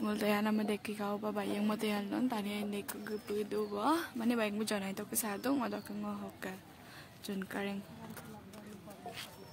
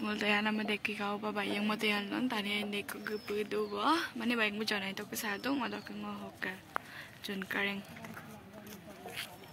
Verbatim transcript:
ngoltayan nama deki kau baba yang mau tayan non tadi yang dek gupu do ba mana baik mu jangan itu kesatu ngodak ngohok ka jun kareng